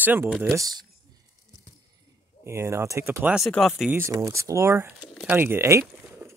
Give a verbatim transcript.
assemble this. And I'll take the plastic off these and we'll explore. How do you get eight?